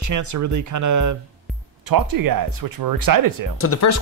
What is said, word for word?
chance to really kind of talk to you guys, which we're excited to. So the first